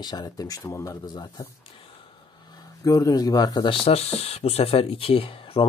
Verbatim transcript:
işaretlemiştim onları da zaten. Gördüğünüz gibi arkadaşlar bu sefer iki Roma